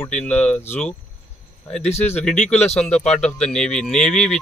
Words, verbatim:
in a zoo. This is ridiculous on the part of the Navy. Navy which